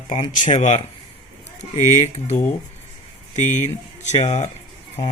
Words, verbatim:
पाँच छः बार। एक दो तीन चार